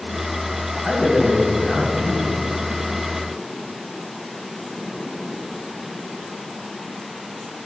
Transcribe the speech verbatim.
Hai delle routine?